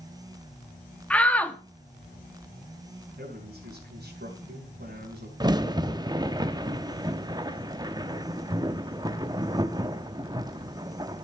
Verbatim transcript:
Ah! Evans is constructing plans of